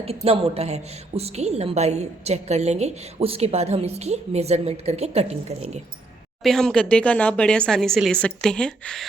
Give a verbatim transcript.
कितना मोटा है उसकी लंबाई चेक कर लेंगे। उसके बाद हम इसकी मेज़रमेंट करके कटिंग करेंगे। पे हम गद्दे का नाप बड़े आसानी से ले सकते हैं।